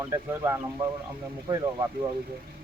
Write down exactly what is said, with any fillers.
Contact કર્યો, આ number અમને મોકલી દો વાપીવાળું છે.